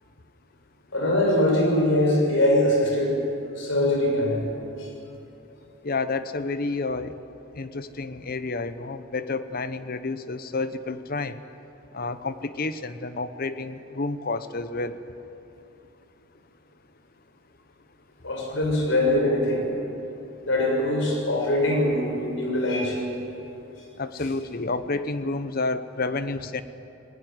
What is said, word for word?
Another emerging area is A I assisted surgery planning. Yeah, that's a very uh, interesting area. You know, better planning reduces surgical time, uh, complications, and operating room cost as well. Hospitals value anything that improves operating room utilization. Absolutely, operating rooms are revenue center.